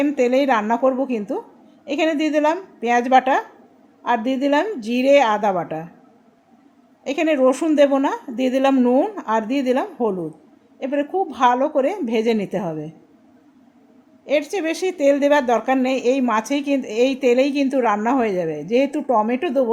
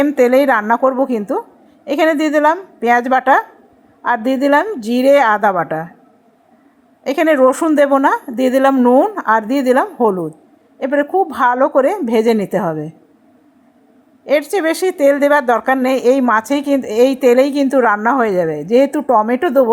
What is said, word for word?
তেলেই রান্না করব কিন্তু। এখানে দিয়ে দিলাম পেঁয়াজ বাটা আর দিয়ে দিলাম জিরে আদা বাটা। এখানে রসুন দেব না, দিয়ে দিলাম নুন আর দিয়ে দিলাম হলুদ। এবারে খুব ভালো করে ভেজে নিতে হবে। এর চেয়ে বেশি তেল দেওয়ার দরকার নেই, এই মাছেই কিন্তু এই তেলেই কিন্তু রান্না হয়ে যাবে। যেহেতু টমেটো দেবো